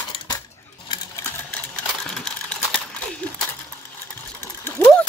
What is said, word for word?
Woo!